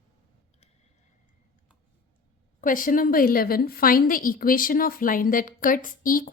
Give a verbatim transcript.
Question number eleven. Find the equation of line that cuts equal